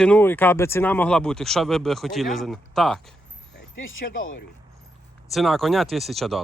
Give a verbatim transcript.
ціну, яка би ціна могла бути, що ви б хотіли за неї? Так. Тисяча доларів. Ціна коня тисяча доларів.